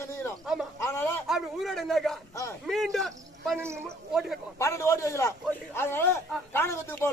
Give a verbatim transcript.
ஆமா அதனால அப்படி உயிரோட இருந்தாக்கா மீண்டும் பன்னெண்டு ஓட்டு வைக்கலாம் பன்னெண்டு ஓட்டு வைக்கலாம் அதனால காணகத்துக்கு போகலாம்